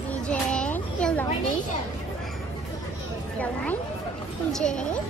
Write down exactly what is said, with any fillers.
D J, you lonely? You like D J?